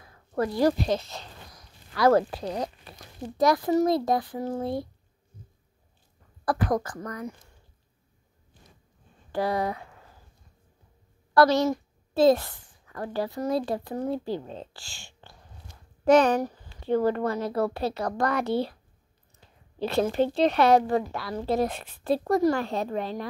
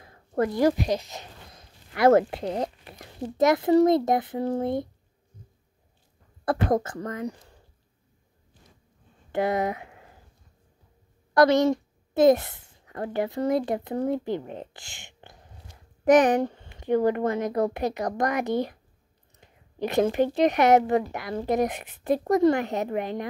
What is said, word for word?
would you pick? I would pick definitely, definitely a Pokemon. The, I mean, this. I would definitely, definitely be rich. Then you would want to go pick a body. You can pick your head, but I'm going to stick with my head right now.